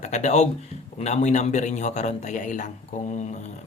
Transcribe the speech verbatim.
Kada og kung namoy number inyo karon tagay lang kung uh,